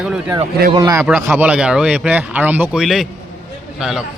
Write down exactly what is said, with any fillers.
এতিয়া ৰখি থাকিব নাই, পূৰা খাব লাগে আৰু এইফালে আৰম্ভ কৰিলেই চাই লওক।